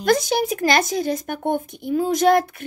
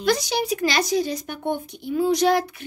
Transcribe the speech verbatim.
Возвращаемся к нашей распаковке. И мы уже открыли